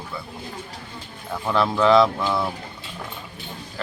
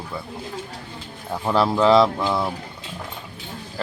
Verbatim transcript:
এখন আমরা